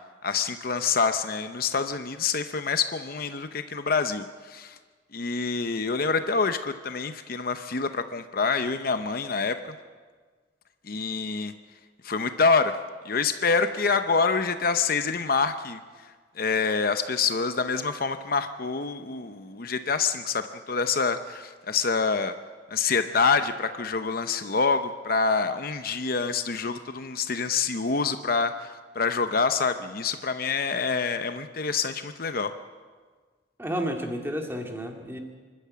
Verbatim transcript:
assim que lançasse, né? Nos Estados Unidos isso aí foi mais comum ainda do que aqui no Brasil. E eu lembro até hoje que eu também fiquei numa fila para comprar, eu e minha mãe na época, e foi muito da hora. E eu espero que agora o G T A seis ele marque é, as pessoas da mesma forma que marcou o, o G T A cinco, sabe? Com toda essa, essa ansiedade para que o jogo lance logo, para um dia antes do jogo todo mundo esteja ansioso para para jogar, sabe? Isso para mim é, é, é muito interessante, muito legal. É, realmente é bem interessante, né? E